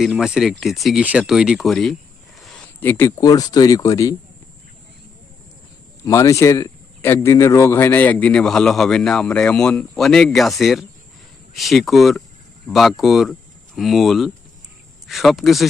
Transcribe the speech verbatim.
তিন মাসের একটি চিকিৎসা তৈরি করি, একটি কোর্স তৈরি করি। মানুষের একদিনে রোগ হয় না, একদিনে ভালো হবে না। আমরা এমন অনেক গাছের শিকড়, বাকড়, মূল সব কিছু